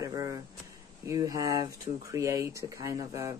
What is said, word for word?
whatever you have to create a kind of a